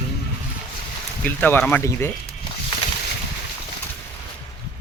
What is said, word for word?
இழுத்தா வரமாட்டேங்குது.